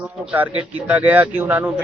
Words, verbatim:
ਨੂੰ ਟਾਰਗੇਟ ਕੀਤਾ ਗਿਆ ਕਿ ਉਹਨਾਂ ਨੂੰ